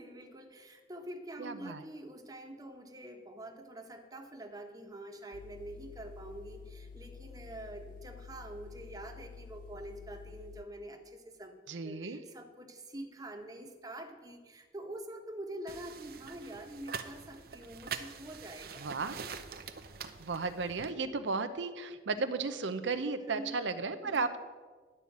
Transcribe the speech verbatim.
बिल्कुल। तो फिर क्या क्या हुआ बात कि उस टाइम तो मुझे बहुत थोड़ा-सा टफ़ लगा कि हाँ, शायद मैं नहीं कर पाऊँगी। लेकिन अ, जब हाँ, मुझे याद है कि वो कॉलेज का दिन जब मैंने अच्छे से सब अ, जी। सब कुछ सीखा, नई स्टार्ट की, तो उस वक़्त मुझे लगा कि हाँ यार, ये मैं कर सकती हूँ, मुझसे हो जाएगा। वाह! बहुत बढ़िया। ये तो बहुत ही मतलब मुझे सुनकर ही इतना अच्छा लग रहा है, पर आप